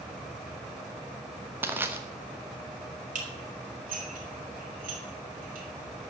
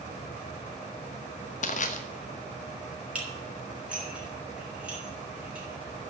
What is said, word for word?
(no speech)